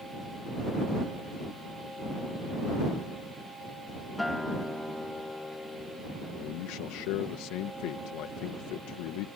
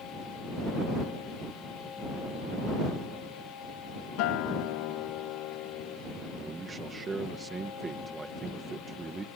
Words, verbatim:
We shall share the same fate till I think fit to relieve